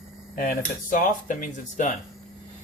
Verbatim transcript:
And if it's soft, that means it's done.